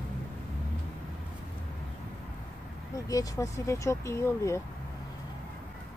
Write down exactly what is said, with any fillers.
Bu geç fasulye çok iyi oluyor.